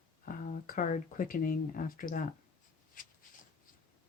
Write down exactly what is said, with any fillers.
uh, card quickening after that.